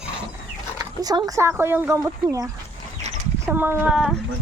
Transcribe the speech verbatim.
Isang sako yung gamot niya. Sa mga